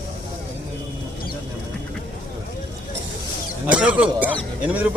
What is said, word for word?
అశోక్ ఎనిమిది రూపాయలు